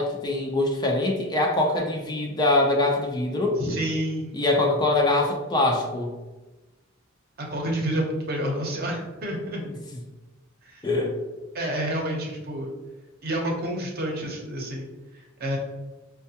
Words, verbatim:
que tem gosto diferente é a Coca de vidro, da, da garrafa de vidro Sim. e a Coca-Cola da garrafa de plástico. A Coca de vidro é muito melhor, nossa senhora. É, é realmente, tipo. E é uma constante, assim. É,